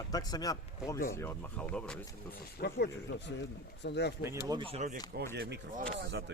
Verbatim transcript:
Tak sam ja pomislio odmah, ali dobro, vi ste tu sa složili. Pa hoćeš da se jedno, sam da ja složim. Meni je logično ovdje je mikrofon, zato